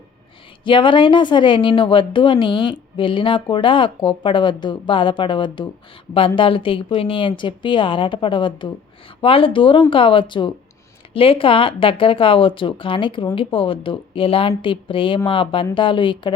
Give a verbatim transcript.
ఎవరైనా సరే నిన్ను వద్దు అని వెళ్ళినా కూడా కోప్పడవద్దు, బాధపడవద్దు. బంధాలు తెగిపోయినాయి అని చెప్పి ఆరాటపడవద్దు. వాళ్ళు దూరం కావచ్చు, లేక దగ్గర కావచ్చు, కానీ కృంగిపోవద్దు. ఎలాంటి ప్రేమ బంధాలు ఇక్కడ